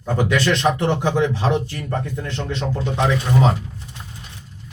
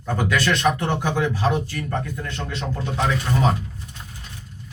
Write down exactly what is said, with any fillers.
তারপর দেশের স্বার্থ রক্ষা করে ভারত, চীন, পাকিস্তানের সঙ্গে সম্পর্ক তারেক রহমান।